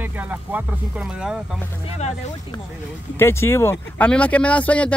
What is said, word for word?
Que a las cuatro o cinco de la madrugada estamos terminando. Sí, va, de último. Sí, de último. Qué chivo. A mí más que me da sueño